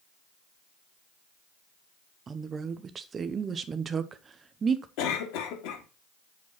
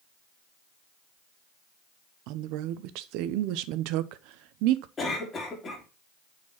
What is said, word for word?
On the road which the Englishmen took, Nick